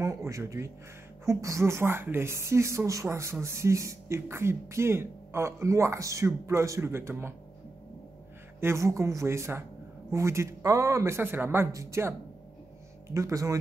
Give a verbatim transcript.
Aujourd'hui, vous pouvez voir les six cent soixante-six écrits bien en noir sur blanc sur le vêtement. Et vous, quand vous voyez ça, vous vous dites, oh, mais ça c'est la marque du diable. D'autres personnes